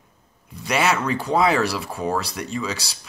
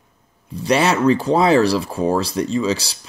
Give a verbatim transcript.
That requires, of course, that you express